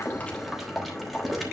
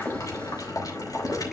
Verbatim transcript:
(no speech)